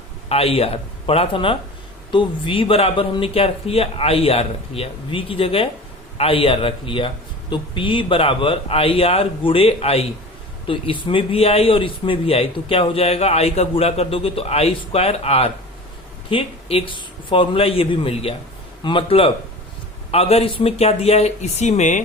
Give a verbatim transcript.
I R, पढ़ा था ना। तो V बराबर हमने क्या रख लिया, आई आर रख लिया, V की जगह आई आर रख लिया। तो P बराबर आई आर गुड़े आई, तो इसमें भी आई और इसमें भी आई, तो क्या हो जाएगा, आई का गुणा कर दोगे तो आई स्क्वायर आर। ठीक, एक फॉर्मूला ये भी मिल गया। मतलब अगर इसमें क्या दिया है, इसी में